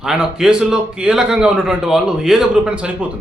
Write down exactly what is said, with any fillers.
ఆయన కేసుల్లో కీలకంగా ఉన్నటువంటి వాళ్ళు ఏదో గ్రూప్ అయినా చనిపోతుంది.